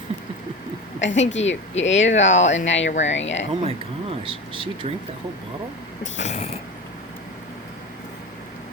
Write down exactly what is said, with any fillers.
I think you, you ate it all and now you're wearing it. Oh my gosh. She drank the whole bottle?